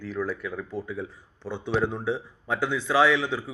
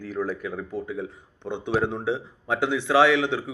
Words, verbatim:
രീതിയിലുള്ള റിപ്പോർട്ടുകൾ പുറത്തു വരുന്നുണ്ട്. മറ്റൊന്ന്, ഇസ്രായേലിന്